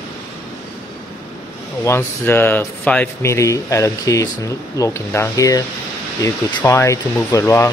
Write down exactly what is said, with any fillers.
Once the five milli Allen key is locking down here, you could try to move around